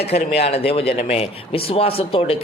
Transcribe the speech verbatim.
கருமையான தேவஜனமே, விசுவாசத்தோடு